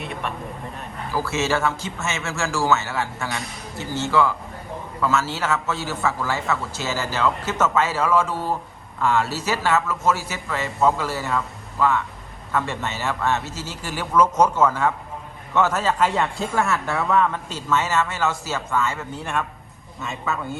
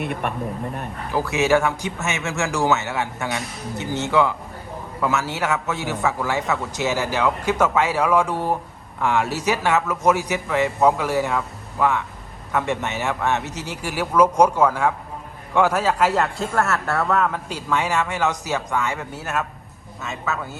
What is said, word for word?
ที่จะปรับโหมดไม่ได้โอเคเดี๋ยวทำคลิปให้เพื่อนๆดูใหม่แล้วกันถ้างั้นคลิปนี้ก็ประมาณนี้นะครับก็อย่าลืมฝากกดไลค์ฝากกดแชร์เดี๋ยวคลิปต่อไปเดี๋ยวรอดูอ่ารีเซ็ตนะครับลบโค้ดรีเซ็ตไปพร้อมกันเลยนะครับว่าทำแบบไหนนะครับอ่าวิธีนี้คือลบโค้ดก่อนนะครับก็ถ้าอยากใครอยากเช็ครหัสนะครับว่ามันติดไหมนะครับให้เราเสียบสายแบบนี้นะครับหายปลั๊กอย่างนี้